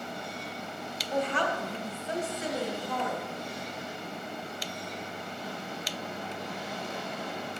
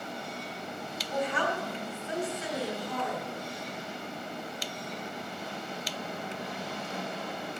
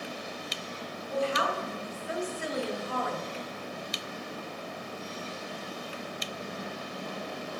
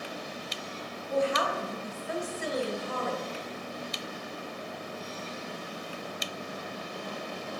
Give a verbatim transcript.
Well, how could you be so silly and horrid?